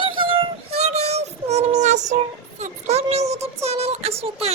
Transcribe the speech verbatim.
Hello, hey guys, నేను మీ Ashu. Subscribe my YouTube channel Ashwitha.